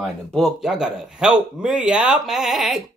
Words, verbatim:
In the book, y'all gotta help me out, man.